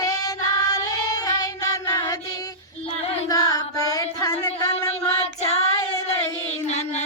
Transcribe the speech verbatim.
नाले गई नदी लहंगा पे ठनकन मचाए रही नन